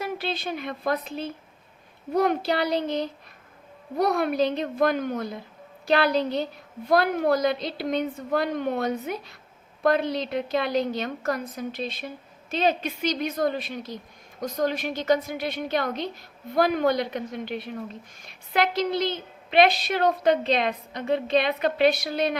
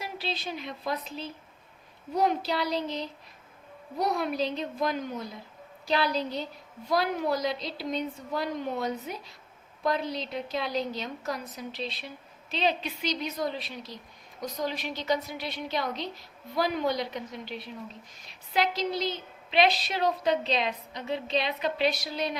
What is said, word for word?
Concentration है firstly, वो हम क्या लेंगे, वो हम लेंगे वन मोलर। क्या लेंगे, one molar, it means one moles per litre क्या लेंगे हम, कंसंट्रेशन। ठीक है, किसी भी सॉल्यूशन की, उस सॉल्यूशन की कंसंट्रेशन क्या होगी, वन मोलर कंसंट्रेशन होगी। Secondly pressure of the gas, अगर गैस का प्रेशर लेना